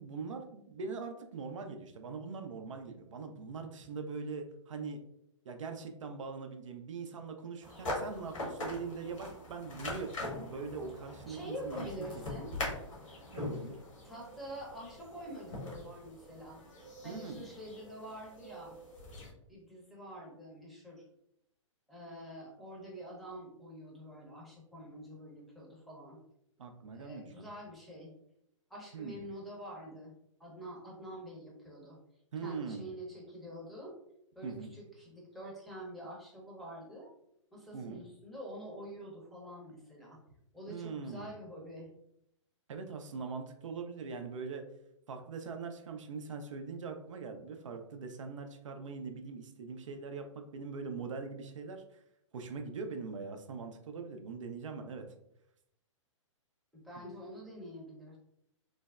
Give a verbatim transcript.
bunlar beni artık normal geliyor işte. Bana bunlar normal geliyor. Bana bunlar dışında böyle hani ya gerçekten bağlanabileceğim bir insanla konuşurken sen ne yapıyorsun elinde ya bak ben biliyorum böyle o karşılığı. Şey yapabilirsin. Tahta ahşap oymacıları var mesela. Hani hmm. şu şeyde de vardı ya, bir dizi vardı meşhur. Ee, orada bir adam oyuyordu böyle, ahşap oymacılığı yapıyordu falan. Aklıma gelmiyor. Ee, güzel bir şey. Aşk-ı hmm. Memnu'da vardı. Adnan, Adnan Bey yapıyordu. Hmm. Kendi şeyine çekiliyordu. Böyle hmm. küçük dikdörtgen bir ahşabı vardı. Masasının hmm. üstünde onu oyuyordu falan mesela. O da çok hmm. güzel bir hobi. Evet aslında mantıklı olabilir. Yani böyle farklı desenler çıkarmış. Şimdi sen söyleyince aklıma geldi. Farklı desenler çıkarmayı ne bileyim istediğim şeyler yapmak benim böyle model gibi şeyler hoşuma gidiyor benim bayağı. Aslında mantıklı olabilir. Bunu deneyeceğim ben evet. Bence onu deneyebilir.